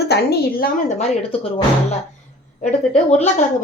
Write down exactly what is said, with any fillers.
தண்ணி இல்லாமல் இந்த மாதிரி எடுத்துக்கிடுவோம். நல்லா எடுத்துட்டு உருளைக்கிழங்கு